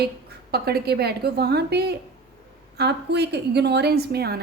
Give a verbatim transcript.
एक पकड़ के बैठ गए, वहाँ पे आपको एक इग्नोरेंस में आना